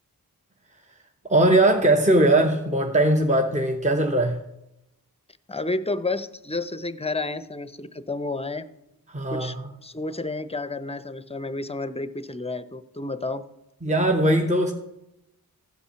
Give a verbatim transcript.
और यार कैसे हो यार? बहुत टाइम से बात नहीं हुई, क्या चल रहा है? अभी तो बस जस्ट ऐसे घर आए हैं, सेमेस्टर खत्म हुआ है। कुछ हाँ। सोच रहे हैं क्या करना है सेमेस्टर में, भी समर ब्रेक भी चल रहा है। तो तुम बताओ। यार वही तो,